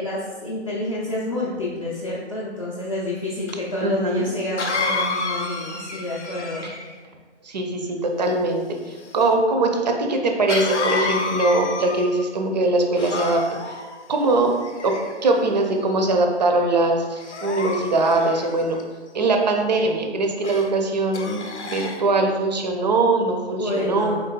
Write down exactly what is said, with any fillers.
las inteligencias múltiples, ¿cierto? Entonces es difícil que todos los niños Ujú. sigan en la misma línea. Sí, de acuerdo. Sí, sí, sí, totalmente. ¿Cómo cómo a ti qué te parece, por ejemplo, ya que dices como que la escuela se adapta? ¿Cómo o qué opinas de cómo se adaptaron las universidades? O bueno, en la pandemia, ¿crees que la educación virtual funcionó, no funcionó? Bueno.